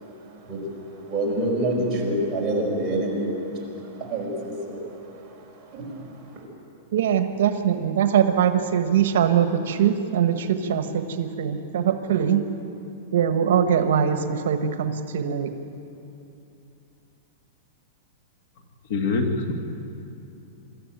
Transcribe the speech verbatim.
Boh, non, non dice che variato bene. Ah, nel senso, Yeah, definitely. That's why the Bible says, "Ye shall know the truth, and the truth shall set you free." So hopefully, yeah, we'll all get wise before it becomes too late. Mm-hmm.